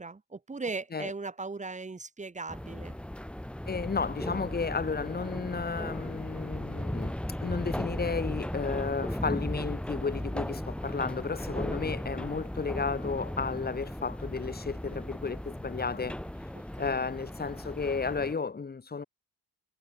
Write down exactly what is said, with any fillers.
Oppure è Okay. una paura inspiegabile? Ehm, no, diciamo che allora non mhmm, non definirei, uhm, fallimenti quelli di cui ti sto parlando, però secondo me è molto legato all'aver fatto delle scelte tra virgolette "sbagliate", ehm, nel senso che allora io, mhmm, sono